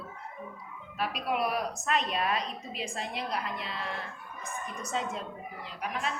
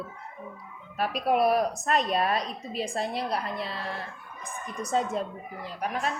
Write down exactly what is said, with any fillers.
Tapi kalau saya itu biasanya nggak hanya itu saja bukunya, karena kan